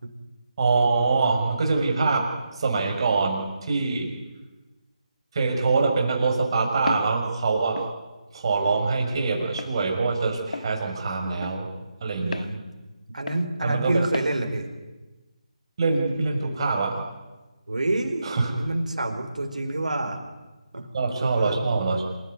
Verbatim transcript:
อ๋อมันก็จะมีภาคสมัยก่อนที่เทโทสอะเป็นนักรบสปาร์ตาแล้วเขาอะขอร้องให้เทพอะช่วยเพราะว่าจะแพ้สงครามแล้วอะไรอย่างเงี้ยอันนั้นอันนั้นพี่ก็แล้วมันก็แบบเคยเล่นเลยพี่เล่นพี่เล่นทุกภาควะเฮ้ยนี่มันสาวกตัวจริงนี่ว่าชอบชอบเราชอบเราชอบ